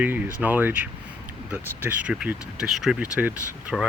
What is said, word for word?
is knowledge that's distributed distributed throughout